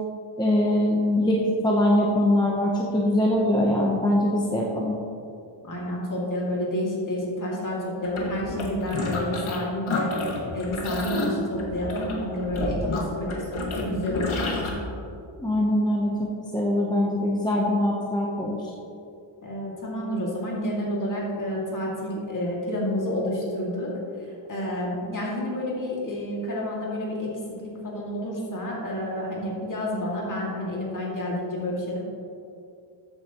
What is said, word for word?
Eee, bileklik falan yapanlar var. Çok da güzel oluyor yani. Bence biz de yapalım. Aynen, toplayalım, böyle değişik değişik taşlar toplayalım. Her şehirden böyle evi sahibi evi sahibi taşı toplayalım. Onu böyle ekip süpürgesi olunca güzel olur. Aynen öyle. Çok güzel olur. Bence de güzel bir hatıra kalır. Eee, tamamdır o zaman. Genel olarak, eee, tatil, eee, planımızı oluşturduk. Emm, yani, yine böyle bir, eee, karavanda böyle bir eksiklik falan olursa, eee, hani, yaz bana. Ben, hani, elimden geldiğince böyle bir şeyler